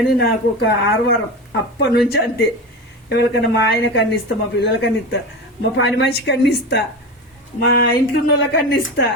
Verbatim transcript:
అని నాకు ఒక ఆరువారం అప్పటి నుంచి అంతే. ఎవరికన్నా మా ఆయనకు అన్ని ఇస్తా, మా పిల్లలకన్నా ఇస్తా, మా పని మనిషికి అన్ని ఇస్తా, మా ఇంట్లో ఉన్న వాళ్ళకి అన్ని ఇస్తా.